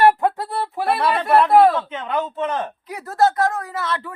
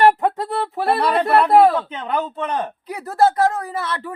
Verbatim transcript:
ફટફટ ફોલાઈ જાય છે તો કેવરાવું પડે કીધું તો કરું ઈને આઠું